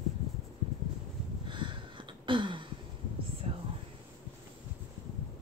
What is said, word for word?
So